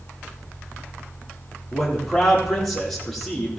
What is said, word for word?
When the proud princess perceived